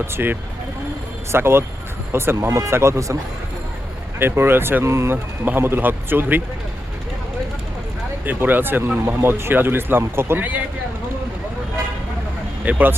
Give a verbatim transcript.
হচ্ছে সাখাওয়াত হোসেন, মোহাম্মদ সাখাওয়াত হোসেন। এরপরে আছেন মাহমুদুল হক চৌধুরী। এরপরে আছেন মোহাম্মদ সিরাজুল ইসলাম খোকন। এরপর